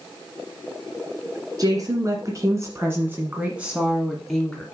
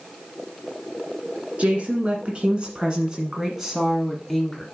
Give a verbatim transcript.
Jason left the king's presence in great sorrow and anger.